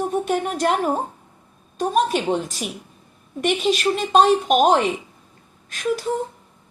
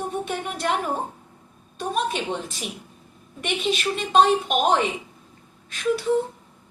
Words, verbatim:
তবু কেন জানো, তোমাকে বলছি, দেখে শুনে পাই ভয়, শুধু